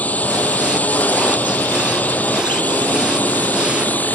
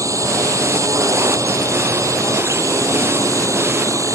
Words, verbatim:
(no speech)